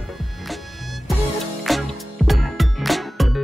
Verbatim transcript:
(no speech)